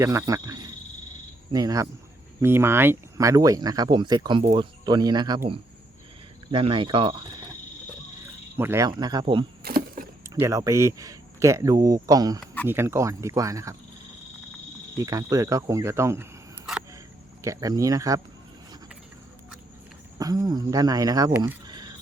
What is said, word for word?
จะหนักๆนี่นะครับมีไม้มาด้วยนะครับผมเซตคอมโบตัวนี้นะครับผมด้านในก็หมดแล้วนะครับผมเดี๋ยวเราไปแกะดูกล่องนี้กันก่อนดีกว่านะครับวิธีการเปิดก็คงจะต้องแกะแบบนี้นะครับด้านในนะครับผม